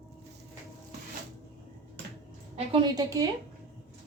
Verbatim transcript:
এখন এটাকে